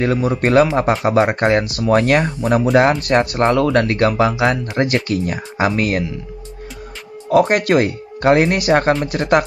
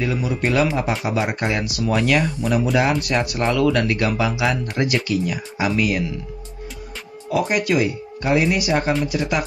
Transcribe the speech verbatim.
Di Lemur Film, apa kabar kalian semuanya? Mudah-mudahan sehat selalu dan digampangkan rezekinya. Amin. Oke cuy, kali ini saya akan menceritakan